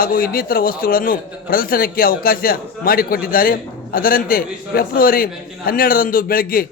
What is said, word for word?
ಹಾಗೂ ಇನ್ನಿತರ ವಸ್ತುಗಳನ್ನು ಪ್ರದರ್ಶನಕ್ಕೆ ಅವಕಾಶ ಮಾಡಿಕೊಟ್ಟಿದ್ದಾರೆ. ಅದರಂತೆ ಫೆಬ್ರವರಿ ಹನ್ನೆರಡರಂದು ಬೆಳಗ್ಗೆ